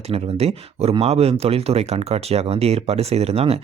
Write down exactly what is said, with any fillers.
தினர் வந்து ஒரு மாபெரும் தொழில்துறை கண்காட்சியாக வந்து ஏற்பாடு செய்திருந்தாங்க.